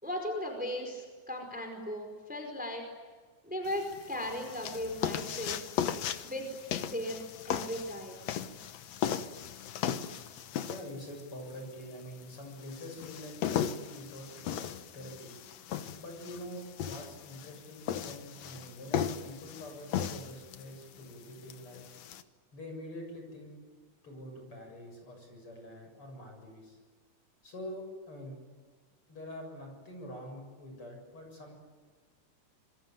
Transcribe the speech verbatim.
Watching the waves come and go felt like they were carrying away my faith with their every tide. Yeah, you said power again. I mean, some places look like resort therapy. But you know what's interesting is that when people talk about the best place to visit in life, they immediately think to go to Paris or Switzerland or Maldives. So, I mean, there are nothing wrong with that, but some